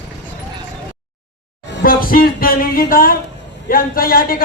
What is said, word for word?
बक्षीस देणगीदार यांचा या ठिकाणी